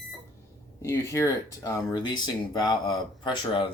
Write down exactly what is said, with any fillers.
You hear it um, releasing val- uh, pressure out of